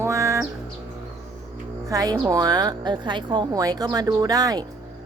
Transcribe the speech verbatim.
ว่าใครหัวเออใครคอหวยก็มาดูได้